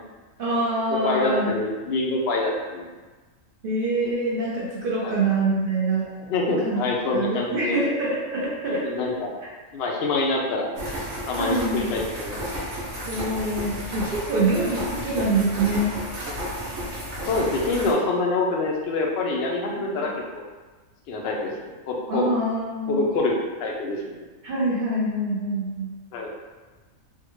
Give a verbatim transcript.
ああ、パイだったり、リンゴパイだったり。ええなんか作ろうはい。かな、みたいな感じはい、そんなかな。感じで、ちょっとなんか、まあ暇になったら、たまに作りたいですけど。ええ結構料理好きなんですね。そうですね、頻度はそんなに多くないですけど、やっぱりやり始めたら結構好きなタイプですね。と、あと、と、あ、取るタイプですね。はいはいはいはいはい。はい。